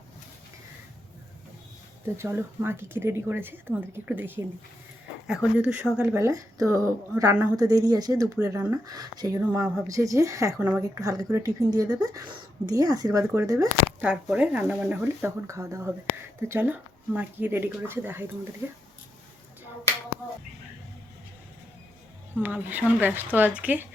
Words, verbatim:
তো চলো মা কী কী রেডি করেছে তোমাদেরকে একটু দেখিয়ে নিই। এখন যেহেতু সকালবেলা তো রান্না হতে দেরি আছে, দুপুরের রান্না, সেই জন্য মা ভাবছে যে এখন আমাকে একটু হালকা করে টিফিন দিয়ে দেবে, দিয়ে আশীর্বাদ করে দেবে, তারপরে রান্নাবান্না হলে তখন খাওয়া দাওয়া হবে। তো চলো মা কী রেডি করেছে দেখাই তোমাদেরকে। মা ভীষণ ব্যস্ত আজকে।